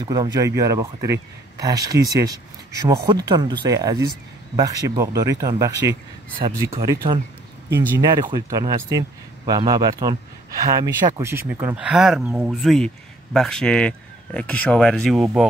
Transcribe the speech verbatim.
کدام جایی بیاره به خاطر تشخیصش. شما خودتان دوستای عزیز بخش باغداریتان، بخش سبزیکاریتان، انجینر خودتان هستین و ما براتون همیشه کوشش میکنم هر موضوعی بخش کشاورزی و باغ